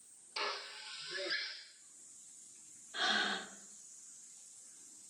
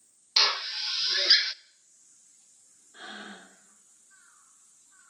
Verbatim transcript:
(no speech)